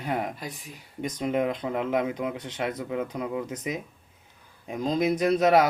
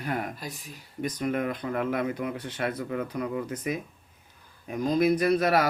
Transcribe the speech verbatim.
হ্যাঁ বিসমিল্লাহির রহমানির রহিম। আল্লাহ আমি তোমার কাছে সাহায্য প্রার্থনা করতেছি। মুমিন যেন যারা